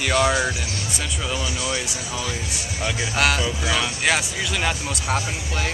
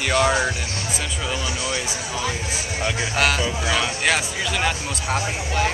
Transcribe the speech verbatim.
Yard and Central Illinois isn't always uh, good uh, folk around. Yeah, it's usually not the most happening place.